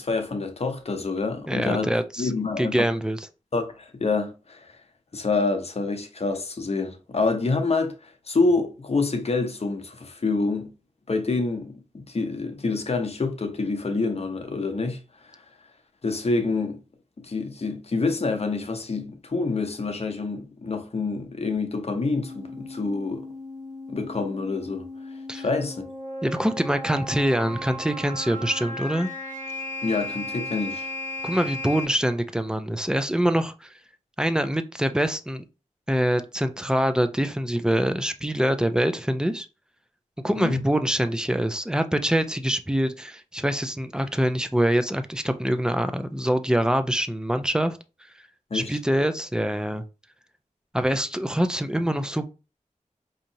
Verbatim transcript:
das war ja von der Tochter sogar. Und ja, der hat gegambelt. Ja, das war, das war richtig krass zu sehen. Aber die haben halt so große Geldsummen zur Verfügung, bei denen, die, die das gar nicht juckt, ob die die verlieren oder nicht. Deswegen, die, die, die wissen einfach nicht, was sie tun müssen, wahrscheinlich, um noch ein, irgendwie Dopamin zu, zu bekommen oder so. Ich weiß nicht. Ja, aber guck dir mal Kanté an. Kanté kennst du ja bestimmt, oder? Ja, Kanté kenn ich. Guck mal, wie bodenständig der Mann ist. Er ist immer noch einer mit der besten äh, zentraler defensive Spieler der Welt, finde ich. Und guck mal, wie bodenständig er ist. Er hat bei Chelsea gespielt. Ich weiß jetzt aktuell nicht, wo er jetzt aktuell, ich glaube in irgendeiner saudi-arabischen Mannschaft. Echt? Spielt er jetzt? Ja, ja. Aber er ist trotzdem immer noch so